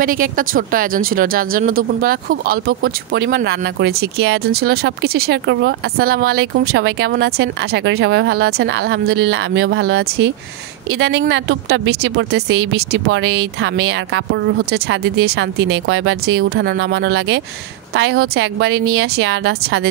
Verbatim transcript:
পারিবারিক একটা ছোট্ট আয়োজন ছিল, যার জন্য দুপুরবেলা খুব অল্প কিছু পরিমাণ রান্না করেছি। কী আয়োজন ছিল সব কিছু শেয়ার করবো। আসসালামু আলাইকুম, সবাই কেমন আছেন? আশা করি সবাই ভালো আছেন। আলহামদুলিল্লাহ আমিও ভালো আছি। ইদানিং না টুপটাপ বৃষ্টি পড়তেছে, এই বৃষ্টি পরেই থামে, আর কাপড় হচ্ছে ছাদে দিয়ে শান্তি নেই, কয়বার যে উঠানো নামানো লাগে। তাই হচ্ছে একবারই নিয়ে আসি আর ছাদে